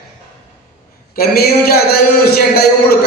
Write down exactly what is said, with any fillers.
Kami ucap tayu siang tayu mulut